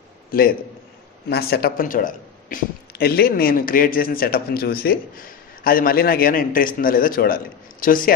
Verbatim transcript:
లేదు, నా సెటప్ని చూడాలి. వెళ్ళి నేను క్రియేట్ చేసిన సెటప్ని చూసి అది మళ్ళీ నాకు ఏమైనా ఇంట్రెస్ట్ ఉందో లేదో చూడాలి. చూసి